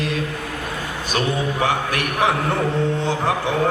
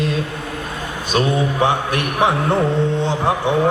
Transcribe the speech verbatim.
สุปฏิปันโนภะคะวะ